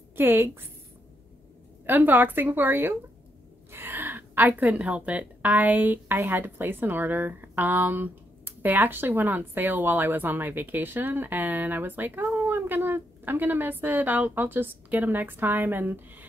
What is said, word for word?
cakes unboxing for you. I couldn't help it. I I had to place an order. Um, they actually went on sale while I was on my vacation, and I was like, oh, I'm gonna I'm gonna miss it. I'll I'll just get them next time. And